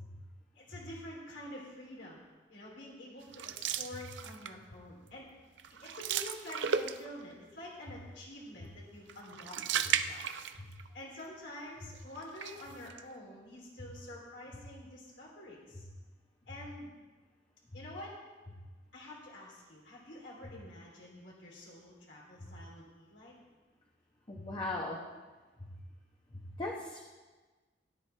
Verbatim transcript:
It's a different kind of freedom, you know, being able to afford on your own. And it's a kind of fulfillment. It's like an achievement that you've unlocked for yourself. And sometimes wandering on your own leads to surprising discoveries. And you know what? I have to ask you, have you ever imagined what your solo travel style would be like? Wow, that's